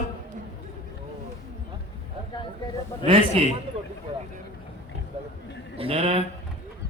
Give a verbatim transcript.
Reski. Nere?